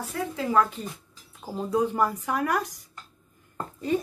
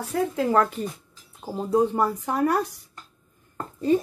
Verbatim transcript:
hacer, tengo aquí como dos manzanas y